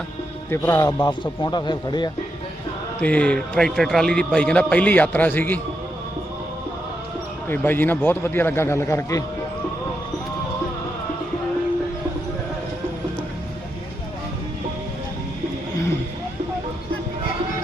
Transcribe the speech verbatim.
ਤੇ ਭਰਾ ਵਾਪਸ ਪੌਂਟਾ ਸਾਹਿਬ ਖੜੇ ਆ ਤੇ ਟਰੈਕਟਰ ਟਰਾਲੀ ਦੀ ਬਾਈ ਕਹਿੰਦਾ ਪਹਿਲੀ ਯਾਤਰਾ ਸੀਗੀ ਤੇ ਬਾਈ ਜੀ ਨਾਲ ਬਹੁਤ ਵਧੀਆ ਲੱਗਾ ਗੱਲ ਕਰਕੇ।